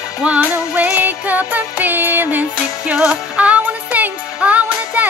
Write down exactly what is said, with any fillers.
Wanna wake up and feel insecure. I wanna sing, I wanna dance.